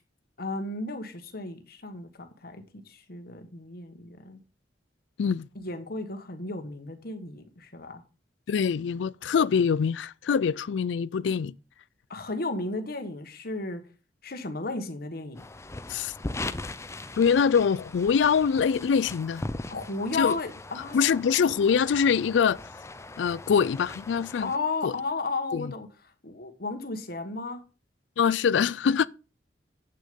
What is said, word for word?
嗯，六十岁以上的港台地区的女演员，嗯，演过一个很有名的电影，是吧？对，演过特别有名、特别出名的一部电影。很有名的电影是是什么类型的电影？属于那种狐妖类类型的，狐妖就类不是不是狐妖，就是一个呃鬼吧，应该哦算哦鬼。哦哦，我对，懂，王祖贤吗？啊，是的，